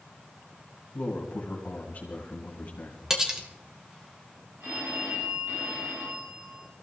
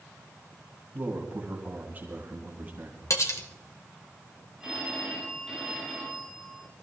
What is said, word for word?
Laura put her arms about her mother's neck.